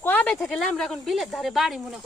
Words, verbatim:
কবে থেকে আমরা এখন বিলের ধারে বাড়ি মনে